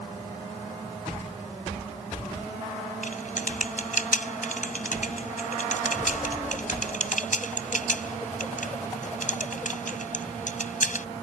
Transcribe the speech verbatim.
(no speech)